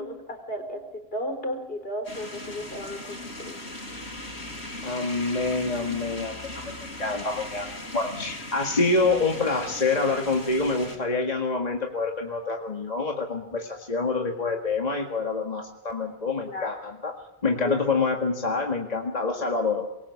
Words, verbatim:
a ser exitosos y todos los que ellos van a cumplir. Amén, amén, amén. Me encanta, me encanta. Bueno, ha sido un placer hablar contigo. Me gustaría ya nuevamente poder tener otra reunión, otra conversación, otro tipo de tema y poder hablar más también. Me encanta. Me encanta tu forma de pensar, me encanta, lo sé, lo adoro.